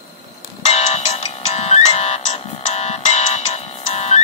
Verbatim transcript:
(no speech)